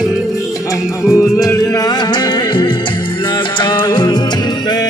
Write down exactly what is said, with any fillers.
हमको लड़ना है लॉकडाउन